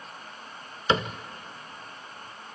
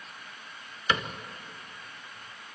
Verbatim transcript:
(no speech)